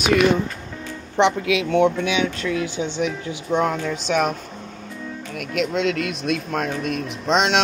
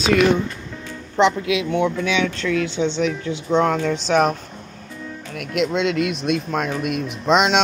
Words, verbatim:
to propagate more banana trees as they just grow on themselves, and they get rid of these leaf miner leaves, burn them.